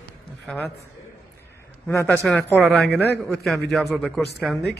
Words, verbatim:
Marhamat. Bundan tashqari qora rangini o'tgan video obzorda ko'rsatgandik.